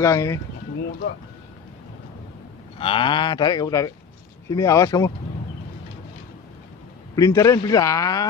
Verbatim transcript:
Pegang ini. Ah, tarik kamu tarik. Sini awas kamu. Pelintarin, pelintarin.